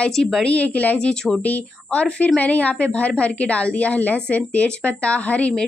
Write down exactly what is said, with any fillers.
इलायची बड़ी, एक इलायची छोटी, और फिर मैंने यहाँ पे भर भर के डाल दिया है लहसुन, तेज पत्ता, हरी मिर्च।